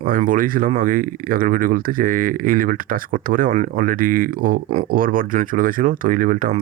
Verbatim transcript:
আমি বলেইছিলাম আগেই আগের ভিডিওগুলোতে যে এই লেভেলটা টাচ করতে পারে, অলরেডি ও ওভার বর্জনে চলে গেছিলো, তো এই লেভেলটা